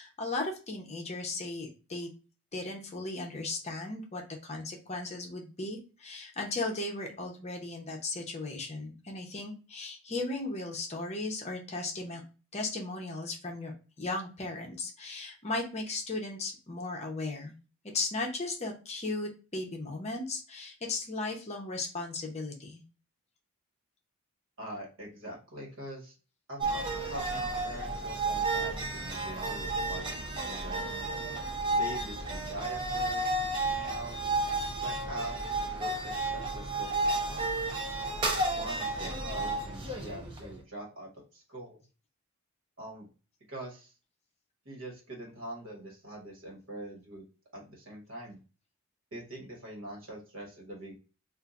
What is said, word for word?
A lot of teenagers say they didn't fully understand what the consequences would be until they were already in that situation. And I think hearing real stories or testimonials testimonials from your young parents might make students more aware. It's not just the cute baby moments, it's lifelong responsibility. Uh, exactly, because I'm thinking about young parents also imagining their kids watching children, babies with diapers, nails, wet apps, those expenses that one of them knows when she's going to drop out of school. Um, because she just couldn't handle the sadness and parenthood at the same time. Do you think the financial stress is a big